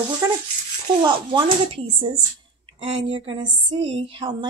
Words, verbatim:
We're going to pull out one of the pieces, and you're going to see how nice